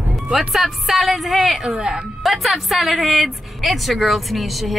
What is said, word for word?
What's up, salad head? What's up, salad heads? It's your girl Tanisha here.